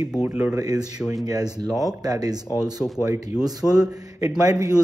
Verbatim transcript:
bootloader is showing as locked. That is also quite useful. It might be used